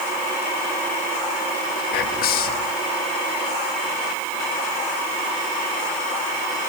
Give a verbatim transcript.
X